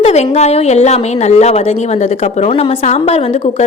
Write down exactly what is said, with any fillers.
இந்த வெங்காயம் எல்லாமே நல்லா வதங்கி வந்ததுக்கு அப்புறம் நம்ம சாம்பார் வந்து குக்கர்